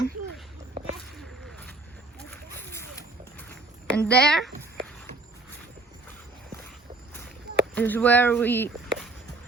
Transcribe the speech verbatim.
And there is where we